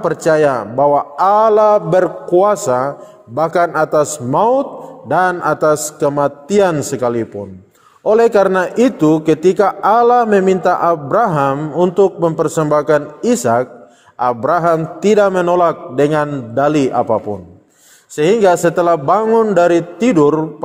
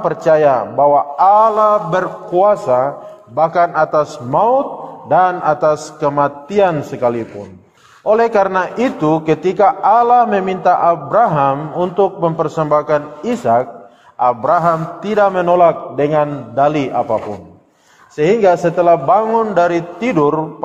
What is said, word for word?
percaya bahwa Allah berkuasa bahkan atas maut dan atas kematian sekalipun. Oleh karena itu, ketika Allah meminta Abraham untuk mempersembahkan Ishak, Abraham tidak menolak dengan dalih apapun. Sehingga setelah bangun dari tidur